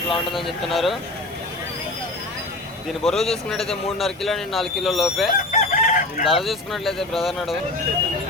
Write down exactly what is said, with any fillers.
ఇట్లా ఉంటుందని చెప్తున్నారు. దీని బరువు చూసుకున్నట్టయితే మూడున్నర కిలో నుండి నాలుగు కిలో లోపే. దీని ధర చూసుకున్నట్లయితే బ్రదర్ నాడు